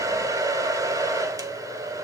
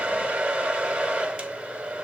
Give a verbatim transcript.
(no speech)